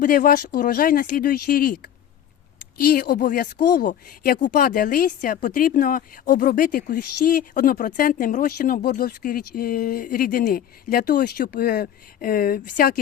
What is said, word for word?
буде ваш урожай на слідуючий рік. І обов'язково, як упаде листя, потрібно обробити кущі однопроцентним розчином бордовської рідини, для того, щоб всякі